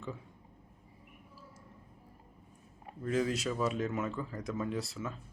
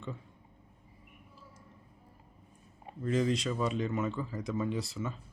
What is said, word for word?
Video తీసే వారు లేరు మనకు, అయితే బంద్ చేస్తున్నా.